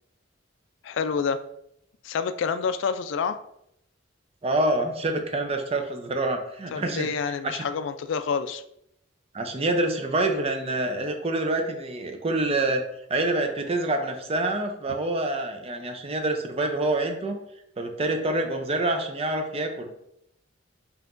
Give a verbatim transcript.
حلو ده. ساب الكلام ده واشتغل في الزراعة؟ اه، شايف الكلام ده، اشتغل في الزراعة. طب ليه عشان يعني؟ مش حاجة عشان منطقية خالص. عشان يقدر يسرفايف، لان كل دلوقتي كل عيله بقت بتزرع بنفسها، فهو يعني عشان يقدر يسرفايف هو وعيلته، فبالتالي اضطر يبقى مزارع عشان يعرف ياكل.